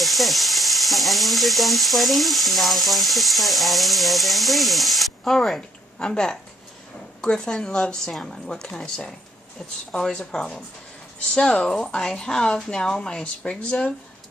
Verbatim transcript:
Good. My onions are done sweating. Now I'm going to start adding the other ingredients. Alrighty, I'm back. Griffin loves salmon. What can I say? It's always a problem. So I have now my sprigs of